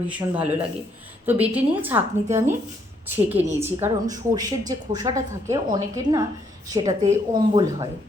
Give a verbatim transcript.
ভীষণ ভালো লাগে। তো বেটে নিয়ে ছাঁকনিতে আমি ছেঁকে নিয়েছি, কারণ সর্ষের যে খোসাটা থাকে অনেকের না সেটাতে অম্বল হয়,